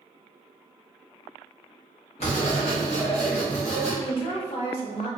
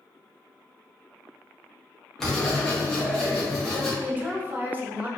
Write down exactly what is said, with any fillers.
The internal fires have not